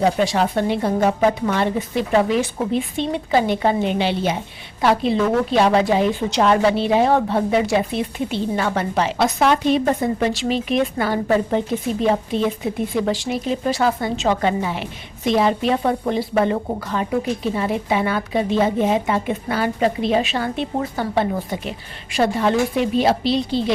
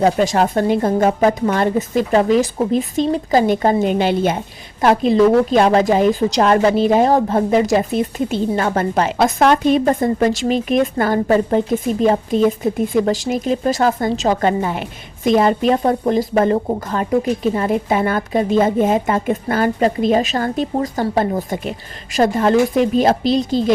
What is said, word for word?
व प्रशासन ने गंगा पथ मार्ग से प्रवेश को भी सीमित करने का निर्णय लिया है ताकि लोगों की आवाजाही सुचारू बनी रहे और भगदड़ जैसी स्थिति न बन पाए। और साथ ही बसंत पंचमी के स्नान पर्व पर किसी भी अप्रिय स्थिति से बचने के लिए प्रशासन चौकन्ना है। सीआरपीएफ और पुलिस बलों को घाटों के किनारे तैनात कर दिया गया है ताकि स्नान प्रक्रिया शांतिपूर्ण संपन्न हो सके। श्रद्धालुओं से भी अपील की गई